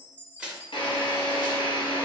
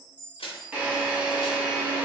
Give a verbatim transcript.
(no speech)